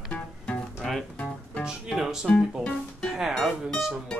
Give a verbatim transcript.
right? Which, you know, some people have in some